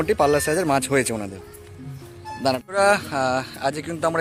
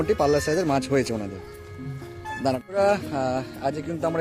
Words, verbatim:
মোটামুটি পাল্লা সাইজের মাছ হয়েছে ওনাদের দানাটা। আজকে কিন্তু আমরা